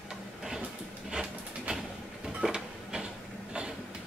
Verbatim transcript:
(no speech)